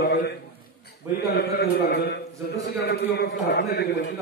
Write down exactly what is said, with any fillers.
बै गामिफ्रा गोलांदों जोंथ' सिगां हाबनो नागिरदोंमोन